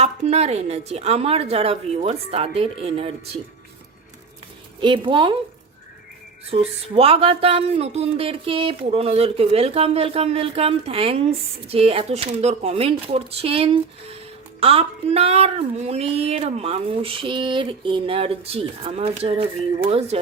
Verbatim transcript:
আপনার এনার্জি, আমার যারা ভিউয়ার্স তাদের এনার্জি। এবং সুস্বাগতম নতুনদেরকে, পুরনোদেরকে ওয়েলকাম ওয়েলকাম ওয়েলকাম। থ্যাঙ্কস যে এত সুন্দর কমেন্ট করছেন। আপনার মনের মানুষের এনার্জি, আমার যারা ভিউয়ার্স